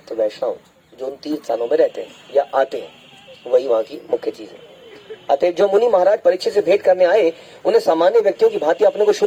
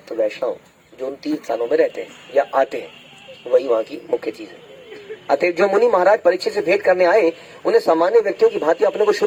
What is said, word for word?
तो वैष्णव जो उन तीर्थ स्थानों में रहते हैं या आते हैं वही वहाँ की मुख्य चीज है। अतएव जो मुनि महाराज परीक्षित से भेंट करने आए उन्हें सामान्य व्यक्तियों की भांति अपने को